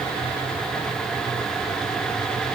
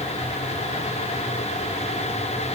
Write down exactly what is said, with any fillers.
(no speech)